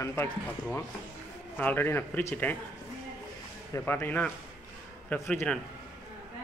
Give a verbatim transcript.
Unbox பார்த்துருவோம். Already நான் பிரிச்சுட்டேன். இதை பார்த்தீங்கன்னா ரெஃப்ரிஜரண்ட்